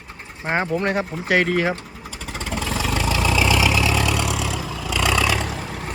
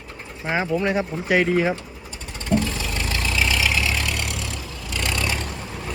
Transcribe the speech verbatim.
มาผมเลยครับผมใจดีครับ